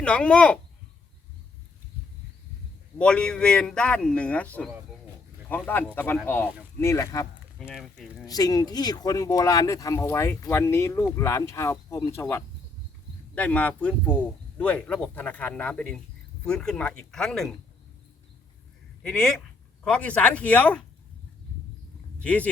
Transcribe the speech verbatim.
หนองโมกบริเวณด้านเหนือสุดของด้านตะวันออกนี่แหละครับสิ่งที่คนโบราณได้ทำเอาไว้วันนี้ลูกหลานชาวพรหมสวัสดิ์ได้มาฟื้นฟูด้วยระบบธนาคารน้ำใต้ดินฟื้นขึ้นมาอีกครั้งหนึ่งทีนี้คลองอีสานเขียวชี้สิ